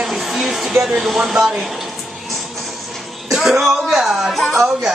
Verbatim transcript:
We fuse together into one body. Oh God! Oh God!